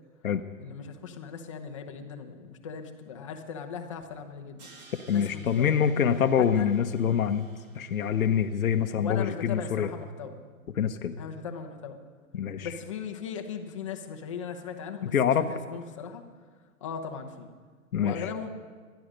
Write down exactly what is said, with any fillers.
حلو. اللي مش هتخش مدرسه يعني لعيبه جدا، ومش تبقى مش تبقى عارف تلعب، لا هتعرف تلعب عادي جدا. بس ماشي. طب مين ممكن ممكن اتابعه من حتى، الناس اللي هم على النت عشان يعلمني ازاي مثلا وانا بابجي مش كيمو بتابع الصراحه سوريا محتوى، وفي ناس كده؟ انا مش بتابع محتوى. بس ماشي. في في اكيد في ناس مشاهير انا سمعت عنهم، في بس مش فاكر عرب؟ اسمهم الصراحه. اه طبعا في، ماشي. واغلبهم